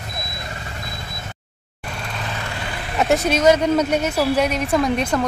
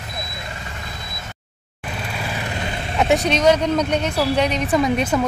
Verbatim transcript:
आता श्रीवर्धन मधले हे सोमजाई देवीचं मंदिर समोर